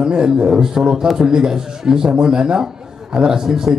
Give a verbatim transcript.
الشروطات واللي قاعد يساهموا معنا على رأسهم